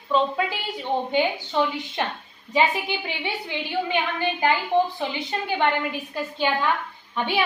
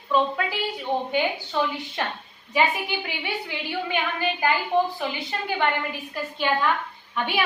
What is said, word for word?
Properties of A solution. जैसे कि previous video में हमने टाइप ऑफ सॉल्यूशन के बारे में डिस्कस किया था, अभी